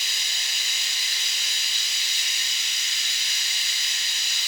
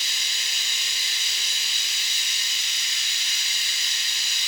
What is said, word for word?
(no speech)